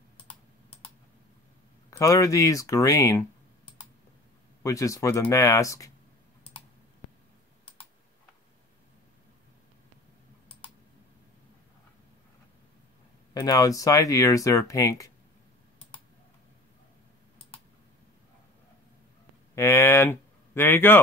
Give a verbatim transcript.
Color these green, which is for the mask. And now inside the ears they're pink. And there you go.